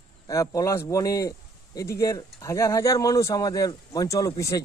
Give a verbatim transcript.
পলাশবনে, এদিকের হাজার হাজার মানুষ আমাদের অঞ্চল অফিসে